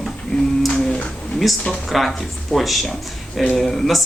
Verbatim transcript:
Місто Краків, Польща.